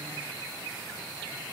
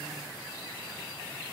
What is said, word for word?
(no speech)